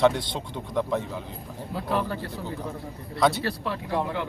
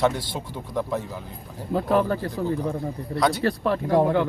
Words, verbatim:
ਸਾਡੇ ਸੁੱਖ ਦੁੱਖ ਦਾ ਭਾਈਵਾਲ ਵੀ ਬਣੇ। ਮੁਕਾਬਲਾ ਕਿਸ ਉਮੀਦਵਾਰ ਨਾਲ ਦੇਖ ਰਹੇ ਹੋ? ਕਿਸ ਪਾਰਟੀ ਨਾਲ ਮੁਕਾਬਲਾ